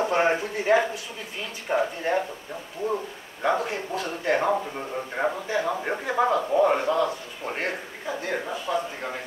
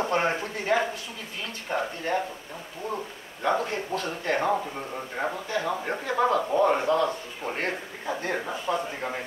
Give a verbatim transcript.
Eu fui direto pro sub vinte, cara, direto. Dei um pulo lá do Repulsa do Terrão, que eu treinava no Terrão. Eu que levava a bola, levava os coletes, brincadeira, não era fácil antigamente.